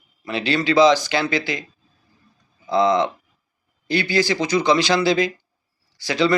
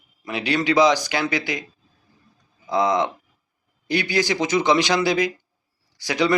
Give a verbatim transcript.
মানে ডিএমটি বা স্ক্যান পেতে, ইপিএসে প্রচুর কমিশন দেবে, সেটেলমেন্ট